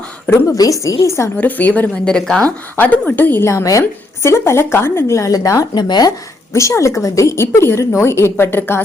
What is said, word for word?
ரொம்பவே சீரியஸான ஒரு ஃபீவர் வந்திருக்கா. அது மட்டும் இல்லாம சில பல காரணங்களாலதான் நம்ம விஷாலுக்கு வந்து இப்படி ஒரு நோய் ஏற்பட்டிருக்கா.